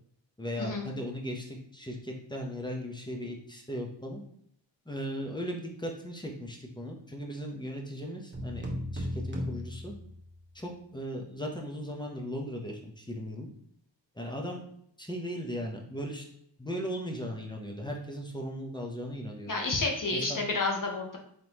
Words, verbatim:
Hı Veya hı. hadi onu geçtik, şirkette hani herhangi bir şey bir etkisi de yok falan. Ee, öyle bir dikkatini çekmiştik onun. Çünkü bizim yöneticimiz hani şirketin kurucusu çok e, zaten uzun zamandır Londra'da yaşamış, yirmi yıl. Yani adam şey değildi yani, böyle ş- böyle olmayacağına inanıyordu. Herkesin sorumluluk alacağına inanıyordu. Ya iş etiği Hesap işte biraz da burada.